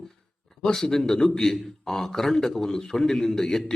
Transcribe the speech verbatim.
ರಭಸದಿಂದ ನುಗ್ಗಿ ಆ ಕರಂಡಕವನ್ನು ಸೊಂಡಿಲಿನಿಂದ ಎತ್ತಿ